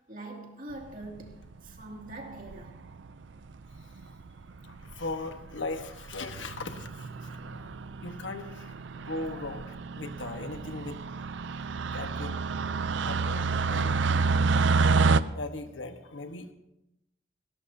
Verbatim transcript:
light-hearted from that era. For life, you can't go wrong with uh, anything with Cary Cary Grant. Maybe